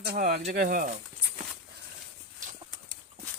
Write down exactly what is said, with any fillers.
দেখো এক জায়গায় হও